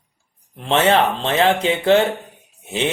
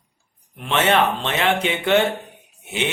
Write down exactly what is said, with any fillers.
मया मया कहकर हे